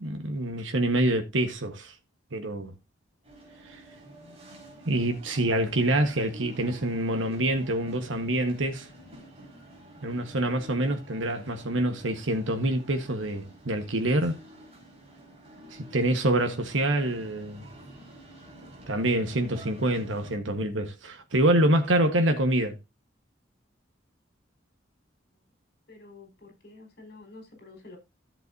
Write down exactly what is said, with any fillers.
un millón y medio de pesos, pero... Y si alquilás, si alqui, tenés un monoambiente o un dos ambientes, en una zona más o menos tendrás más o menos seiscientos mil pesos de, de alquiler. Si tenés obra social, también ciento cincuenta, doscientos mil pesos. Pero igual lo más caro acá es la comida. Pero ¿por qué? O sea, no, no se produce lo